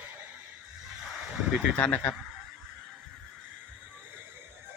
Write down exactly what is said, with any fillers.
ดูทิวทัศน์นะครับ